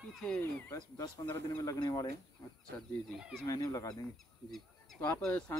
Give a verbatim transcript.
थे, बस दस पंद्रह दिन में लगने वाले हैं। अच्छा जी जी, इस महीने में लगा देंगे जी। तो आप